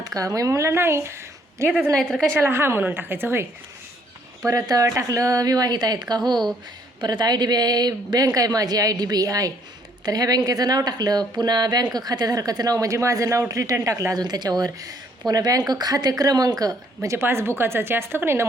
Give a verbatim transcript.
का? मग म्हणलं नाही, घेतच नाही तर कशाला हा म्हणून टाकायचं होय. परत टाकलं विवाहित आहेत का? हो. परत I D B I bank आहे माझी, आय डी बी आय, तर ह्या बँकेचं नाव टाकलं. पुन्हा बँक खातेधारकाचं नाव म्हणजे माझं नाव रिटर्न टाकलं अजून त्याच्यावर. पुन्हा बँक खाते क्रमांक म्हणजे पासबुकाचं जे असतं का नाही